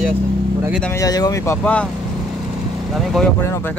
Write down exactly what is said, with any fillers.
Por aquí también ya llegó mi papá. También cogió por ahí unos pescados.